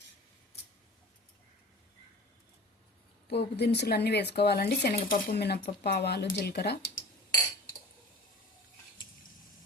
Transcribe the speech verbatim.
పోపు దినుసులు అన్నీ వేసుకోవాలండి. శనగపప్పు, మినపప్పు, ఆవాలు, జీలకర్ర.